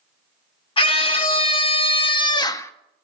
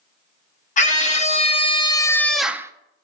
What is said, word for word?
(no speech)